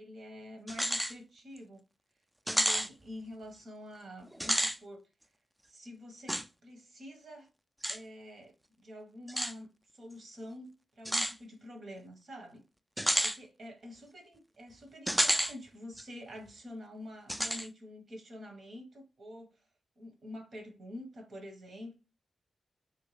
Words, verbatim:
ele é mais assertivo em relação a, vamos supor, se você precisa é, de alguma solução para algum tipo de problema, sabe? Porque é, é, super, é super interessante você adicionar uma, realmente um questionamento ou uma pergunta, por exemplo,